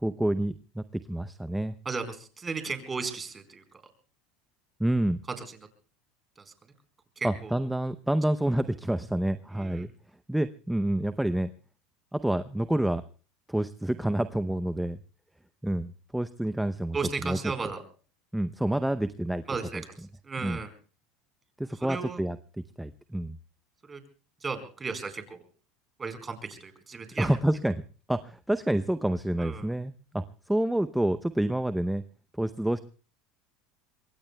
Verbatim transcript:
方向になってきましたね。あ、じゃあ、あの、常に健康を意識してるというか、うん。形になったんですかね。健あ、だんだん、だんだんそうなってきましたね。うはい。ん。で、うんうん、やっぱりね、あとは残るは糖質かなと思うので、うん、糖質に関してもちょっと投資に関もうちょっと、してはまだ、うん、そう、まだできてないってまだできないことですね。感じですね。ううん。ん。で、そこそれはちょっとやを、っていきたいって。うん。それを、じゃあ、クリアしたら結構、割と完璧というか、自分的にあ、は、確かに。あ、確かにそうかもしれないですうん。ね。あ、そう思うと、ちょっと今までね、糖質どうし